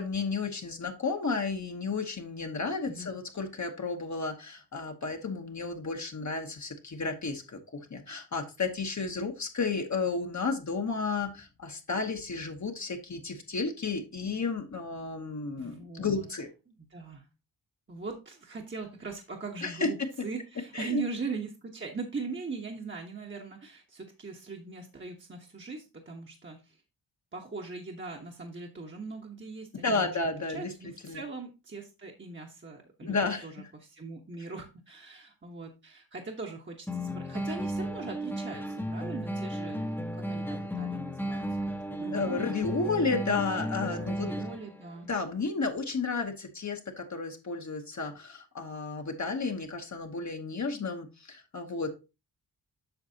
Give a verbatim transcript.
Мне не очень знакомо и не очень мне нравится, Мгм. вот сколько я пробовала, а, поэтому мне вот больше нравится всё-таки европейская кухня. А, кстати, еще из русской, э, у нас дома остались и живут всякие тефтельки и, ам, Вот, голубцы. да. Вот хотела как раз, а как же голубцы? Неужели не скучать? Но пельмени, я не знаю, они, наверно, всё-таки с людьми остаются на всю жизнь, потому что похожая еда на самом деле тоже много где есть. Они Да, немножко да, да, отличаются, но в действительно. целом тесто и мясо Да. любят тоже по всему миру. Вот. Хотя тоже хочется спра хотя они всё равно же отличаются, правильно? Те же, как они там в Италии называются? Э, равиоли, да, а, вот Равиоли, да. да, мне именно очень нравится тесто, которое используется, а, в Италии. Мне кажется, оно более нежным. А, вот.